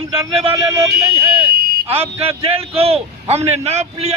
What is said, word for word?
डरने वाले लोग नहीं है। आपका जेल को हमने नाप लिया।